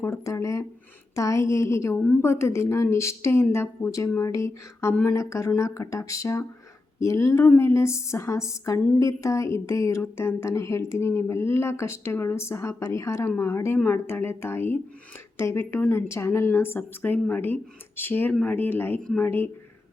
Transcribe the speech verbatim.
ಕೊಡ್ತಾಳೆ. ತಾಯಿಗೆ ಹೀಗೆ ಒಂಬತ್ತು ದಿನ ನಿಷ್ಠೆಯಿಂದ ಪೂಜೆ ಮಾಡಿ ಅಮ್ಮನ ಕರುಣಾ ಕಟಾಕ್ಷ ಎಲ್ಲರ ಮೇಲೆ ಸಹ ಖಂಡಿತ ಇದ್ದೇ ಇರುತ್ತೆ ಅಂತಲೇ ಹೇಳ್ತೀನಿ. ನಿಮ್ಮೆಲ್ಲ ಕಷ್ಟಗಳು ಸಹ ಪರಿಹಾರ ಮಾಡೇ ಮಾಡ್ತಾಳೆ ತಾಯಿ. ದಯವಿಟ್ಟು ನನ್ನ ಚಾನಲ್ನ ಸಬ್ಸ್ಕ್ರೈಬ್ ಮಾಡಿ, ಶೇರ್ ಮಾಡಿ, ಲೈಕ್ ಮಾಡಿ.